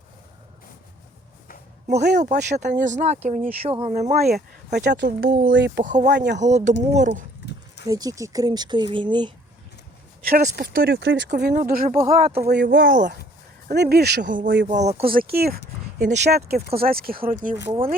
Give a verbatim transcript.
Могил, бачите, ні знаків, нічого немає. Хоча тут були і поховання Голодомору, не тільки Кримської війни. Ще раз повторюю, Кримську війну дуже багато воювало. Вони більшого воювали козаків і нащадків козацьких родів, бо вони